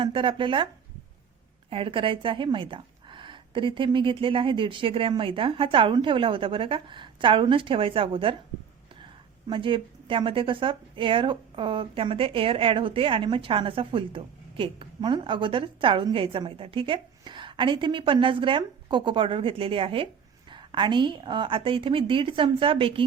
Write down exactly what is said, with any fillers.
नंतर आपल्याला ॲड करायचा आहे मैदा। तर इथे मी घेतलेला आहे दीडशे ग्रॅम मैदा। हा चाळून ठेवला होता बरं का, चाळूनच ठेवायचा अगोदर, म्हणजे त्यामध्ये कसं एअर त्यामध्ये एअर ॲड होते आणि मग छान असा फुलतो केक, म्हणून अगोदर चाळून घ्यायचा मैदा। ठीक आहे। आणि इथे मी पन्नास ग्रॅम कोको पावडर घेतलेली आहे आणि आता इथे मी दीड चमचा बेकिंग